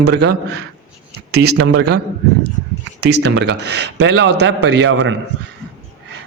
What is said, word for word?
Number का, तीस number का, तीस नंबर का। पहला होता है पर्यावरण।